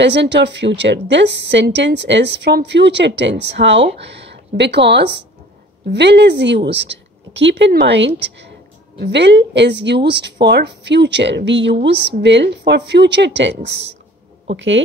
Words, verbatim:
present or future. This sentence is from future tense. How? Because will is used. Keep in mind, will is used for future. We use will for future tense. Okay.